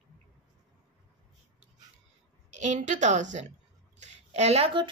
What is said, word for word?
into one thousand. ఎలాగో